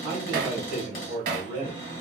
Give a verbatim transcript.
I think I've taken apart already.